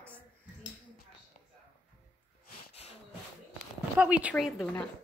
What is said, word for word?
How about we trade, Luna?